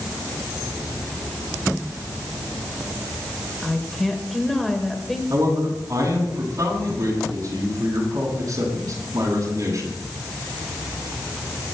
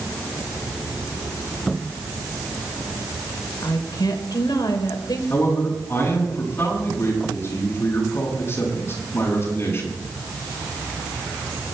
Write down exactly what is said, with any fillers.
I can't deny that being. However, I am profoundly grateful to you for your prompt acceptance of my resignation.